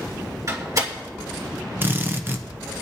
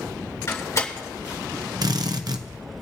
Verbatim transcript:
(no speech)